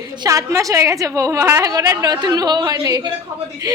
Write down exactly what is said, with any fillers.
সাত মাস হয়ে গেছে বৌমা, এখন আর নতুন বৌমা নেই।